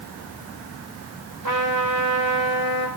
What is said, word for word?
(no speech)